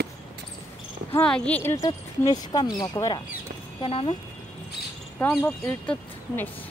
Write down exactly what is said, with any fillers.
हाँ, ये इल्तुतमिश का मकबरा, क्या नाम है? Tomb of Iltutmish,